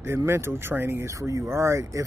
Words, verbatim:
then mental training is for you. All right, if